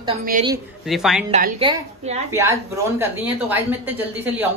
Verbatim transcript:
तब मेरी रिफाइंड डाल के प्याज ब्राउन कर दी है। तो गाइस मैं इतने जल्दी से ले आऊँ